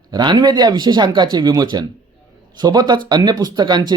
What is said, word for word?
रानवेद या विशेषांकाचे विमोचन, सोबतच अन्य पुस्तकांचे